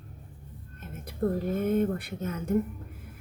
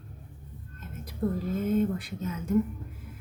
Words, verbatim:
Evet, böyle başa geldim.